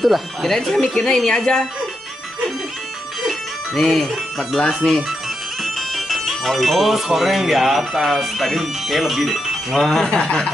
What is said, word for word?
Itulah. Kirain saya mikirnya ini aja. Nih, empat belas nih. Oh, itu. Oh, skornya yang di atas. Tadi kayak lebih deh.